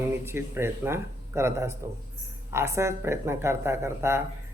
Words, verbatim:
निश्चित प्रयत्न करत असतो. असंच प्रयत्न करता करता